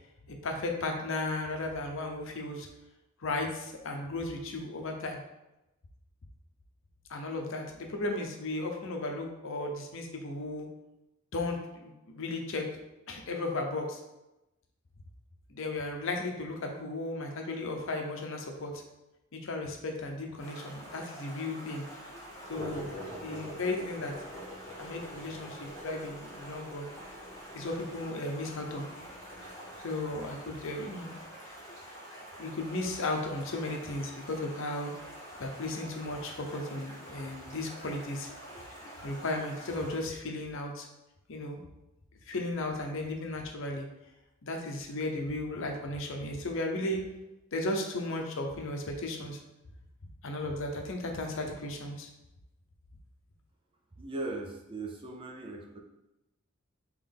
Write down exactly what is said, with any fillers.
a perfect partner rather than one who feels right and grows with you over time and all of that. The problem is we often overlook or dismiss people who don't really check every of our box. They were likely to look at people who might actually offer emotional support, mutual respect, and deep connection. That's the real thing. So the very thing that can make relationship thriving in the long run is what people uh, miss out on. So I could uh, we could miss out on so many things because of how we're placing too much focus on uh, these qualities requirements instead of just filling out, you know, filling out and then living naturally. That is where the real life connection is. So we are really there's just too much of you know expectations and all of that. I think that answered the questions. Yes, there's so many expectations